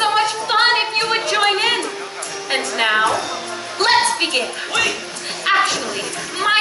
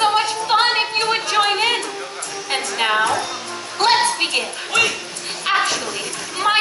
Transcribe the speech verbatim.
So much fun if you would join in. And now, let's begin. Wait. Actually, my